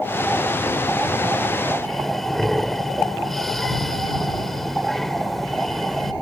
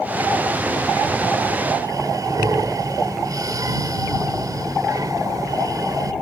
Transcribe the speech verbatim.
(no speech)